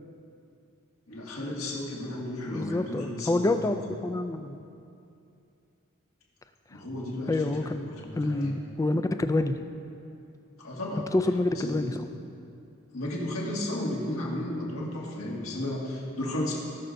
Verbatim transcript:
لا خالد الصاوي كمان عامل حلو قوي بالظبط. اه هو الجو بتاع مختلف عنها. هو دلوقتي ايوه هو كان ال... وماجد الكدواني. اه طبعا انت تقصد ماجد بس الكدواني صح؟ ماجد وخالد الصاوي الاثنين عاملين ادوار تحفه يعني، بس انا دور خالد